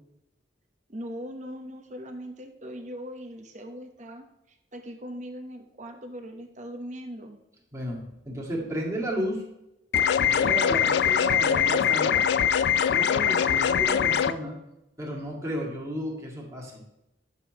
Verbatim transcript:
No, no, no solamente estoy yo y Liceo está, está aquí conmigo en el cuarto, pero él está durmiendo. Bueno, entonces prende la luz. Pero no creo, yo dudo que eso pase.